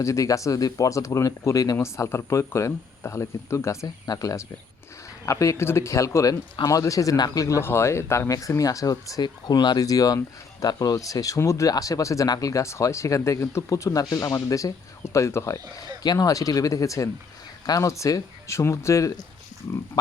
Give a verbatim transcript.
যদি গাছে যদি পর্যাপ্ত পরিমাণে ক্লোরিন এবং সালফার প্রয়োগ করেন তাহলে কিন্তু গাছে নারকেল আসবে। আপনি একটু যদি খেয়াল করেন আমাদের দেশে যে নারকেলগুলো হয় তার ম্যাক্সিমাম আসে হচ্ছে খুলনা রিজিয়ন, তারপর হচ্ছে সমুদ্রের আশেপাশে যে নারকেল গাছ হয় সেখান থেকে কিন্তু প্রচুর নারকেল আমাদের দেশে উৎপাদিত হয়। কেন হয় সেটি ভেবে দেখেছেন? কারণ হচ্ছে সমুদ্রের